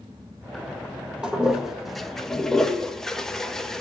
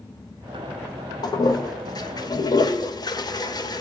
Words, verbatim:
(no speech)